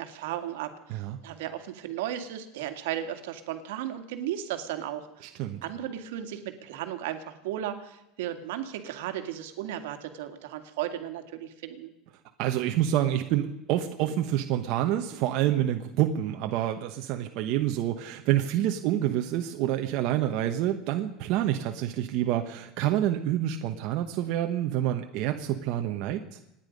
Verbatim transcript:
Erfahrung ab. Ja, Na, wer offen für Neues ist, der entscheidet öfter spontan und genießt das dann auch. stimmt. Andere, die fühlen sich mit Planung einfach wohler, während manche gerade dieses Unerwartete und daran Freude dann natürlich finden. Also, ich muss sagen, ich bin oft offen für Spontanes, vor allem in den Gruppen, aber das ist ja nicht bei jedem so. Wenn vieles ungewiss ist oder ich alleine reise, dann plane ich tatsächlich lieber. Kann man denn üben, spontaner zu werden, wenn man eher zur Planung neigt?